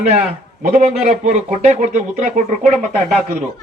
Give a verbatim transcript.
ಮುದಬಂಗಾರಪ್ಪ ಅವರು ಕೊಟ್ಟೆ ಕೊಡ್ತೀವಿ ಉತ್ತರ ಕೊಟ್ಟರು ಕೂಡ ಮತ್ತೆ ಅಡ್ಡ ಹಾಕಿದ್ರು.